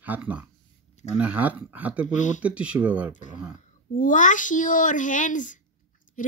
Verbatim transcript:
হাত না, মানে হাত হাতের পরিবর্তে টিস্যু ব্যবহার করো। হ্যাঁ, ওয়াশ ইওর হ্যান্ডস